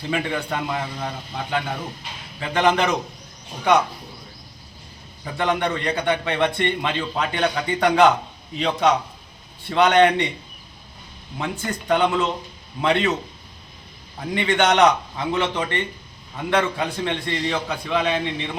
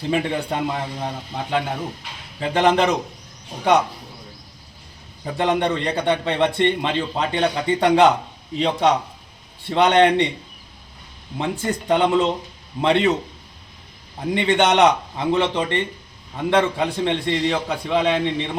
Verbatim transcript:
Cement వేస్తాను మాట్లాడినారు. పెద్దలందరూ ఒక పెద్దలందరూ ఏకతాటిపై వచ్చి మరియు పార్టీలకు అతీతంగా ఈ యొక్క శివాలయాన్ని మంచి స్థలములో మరియు అన్ని విధాల అంగులతోటి అందరూ కలిసిమెలిసి ఈ యొక్క శివాలయాన్ని నిర్మ